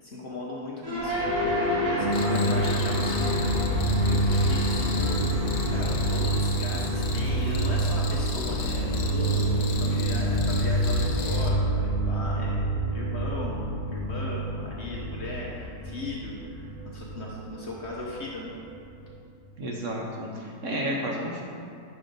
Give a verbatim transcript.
se incomodam muito com isso. Não é só a pessoa, né? Os familiares, familiares ao redor, pai, irmão, irmã, marido, mulher, filho. No seu caso é o filho. Exato. É, é quase um filho.